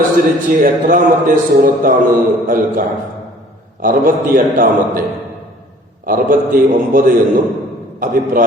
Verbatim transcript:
അനുസരിച്ച് എത്രാമത്തെ സൂറത്താണ് അൽ കഹഫ്? അറുപത്തി എട്ടാമത്തെ. അറുപത്തി ഒമ്പത് എന്നും അഭിപ്രായം.